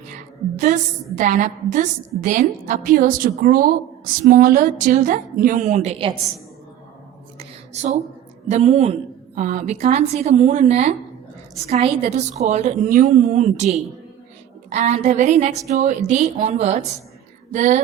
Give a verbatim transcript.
This then, this then appears to grow smaller till the new moon day. Yes. So the moon, uh, we can't see the moon in a sky that is called new moon day. And the very next day onwards, the